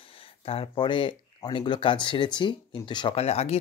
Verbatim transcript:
তারপরে অনেকগুলো কাজ সেরেছি, কিন্তু সকালে আগে